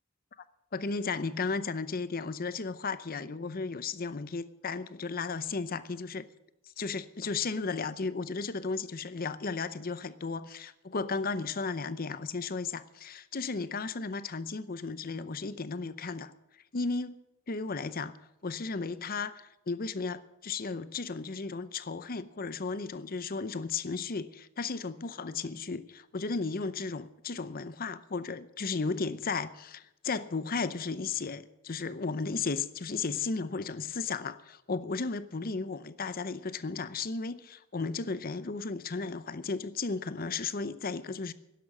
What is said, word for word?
我跟你讲，你刚刚讲的这一点，我觉得这个话题啊，如果说有时间，我们可以单独就拉到线下，可以就是就是就深入的聊。就我觉得这个东西就是了要了解的就很多。不过刚刚你说那两点啊，我先说一下，就是你刚刚说的什么长津湖什么之类的，我是一点都没有看的，因为对于我来讲，我是认为他，你为什么要就是要有这种就是那种仇恨，或者说那种就是说那种情绪，它是一种不好的情绪。我觉得你用这种这种文化，或者就是有点在在毒害，就是一些就是我们的一些就是一些心灵或者一种思想了。我我认为不利于我们大家的一个成长，是因为我们这个人，如果说你成长的环境就尽可能是说在一个就是